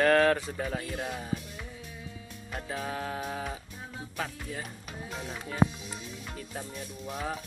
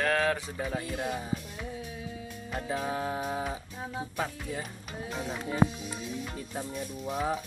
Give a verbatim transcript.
Sudah lahiran, ada empat ya anaknya, hitamnya dua,